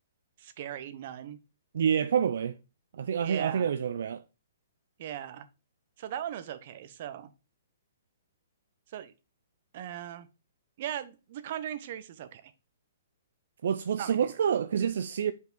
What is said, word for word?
scary nun. Yeah, probably. I think I think yeah. I think I know what you're talking about. Yeah. So that one was okay. So. So, uh, yeah, the Conjuring series is okay. What's what's the, what's the because it's a series.